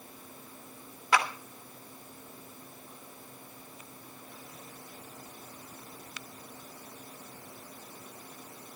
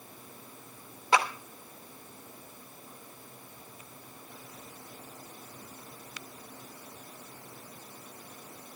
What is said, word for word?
(no speech)